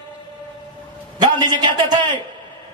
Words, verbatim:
गांधी जी कहते थे